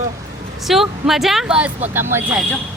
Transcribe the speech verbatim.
શું મજા? બસ બકા મજા. જો